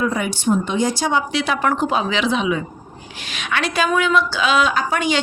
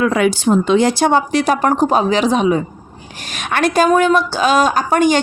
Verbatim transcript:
rights म्हणतो, याच्या बाबतीत आपण खूप अवेअर झालो आहे आणि त्यामुळे मग आपण